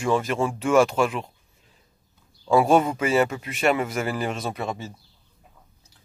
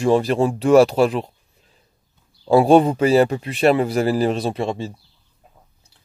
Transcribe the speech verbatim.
environ deux à trois jours. En gros, vous payez un peu plus cher, mais vous avez une livraison plus rapide.